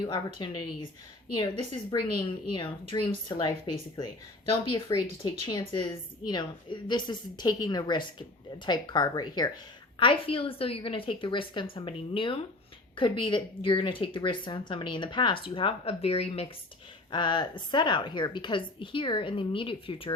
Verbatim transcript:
new opportunities. You know, this is bringing, you know, dreams to life, basically. Don't be afraid to take chances. You know, this is taking the risk type card right here. I feel as though you're going to take the risk on somebody new. Could be that you're going to take the risk on somebody in the past. You have a very mixed uh, set out here, because here in the immediate future,